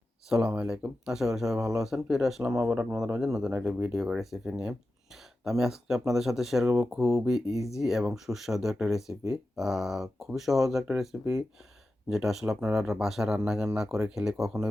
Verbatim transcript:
আসসালামু আলাইকুম। আশা করি সবাই ভালো আছেন। ফিরে আসলাম আবার আপনাদের মাঝে নতুন একটা ভিডিও বা রেসিপি নিয়ে। তো আমি আজকে আপনাদের সাথে শেয়ার করব খুবই ইজি এবং সুস্বাদু একটা রেসিপি। খুবই সহজ একটা রেসিপি যেটা আসলে আপনারা বাসায় রান্না না করে খেলে কখনোই